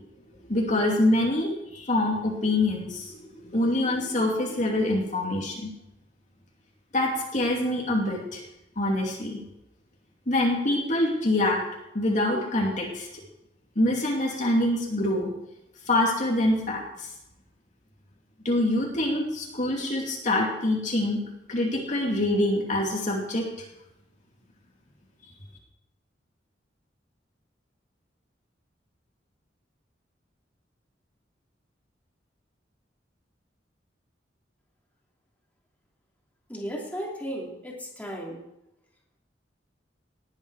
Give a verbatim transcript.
because many form opinions only on surface level information. That scares me a bit, honestly. When people react without context, misunderstandings grow faster than facts. Do you think schools should start teaching critical reading as a subject? Yes, I think it's time.